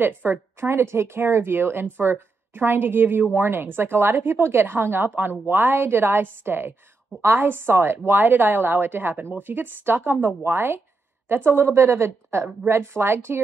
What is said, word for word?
it for trying to take care of you and for trying to give you warnings. Like a lot of people get hung up on, why did I stay? I saw it. Why did I allow it to happen? Well, if you get stuck on the why, that's a little bit of a, a red flag to your